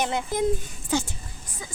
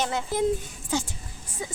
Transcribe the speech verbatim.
Start.